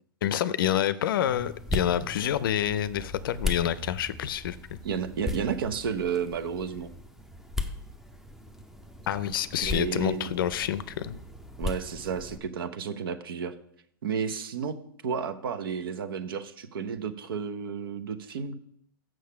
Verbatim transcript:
Il me semble, il y en avait pas, euh, il y en a plusieurs des, des fatales ou il y en a qu'un, je sais plus, je sais plus. Il y en a, il y en a qu'un seul euh, malheureusement. Ah oui, c'est parce qu'il y a tellement de Mais trucs dans le film que. ouais, c'est ça, c'est que t'as l'impression qu'il y en a plusieurs. Mais sinon, toi, à part les, les Avengers, tu connais d'autres euh, d'autres films?